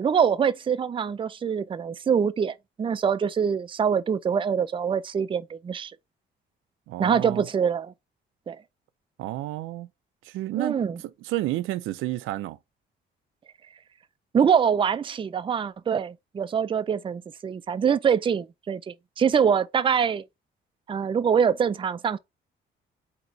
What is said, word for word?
如果我会吃，通常都是可能四五点，那时候就是稍微肚子会饿的时候，会吃一点零食，哦、然后就不吃了。对，哦，去那、嗯、所以你一天只吃一餐哦？如果我晚起的话，对，有时候就会变成只吃一餐。这是最近最近，其实我大概呃，如果我有正常上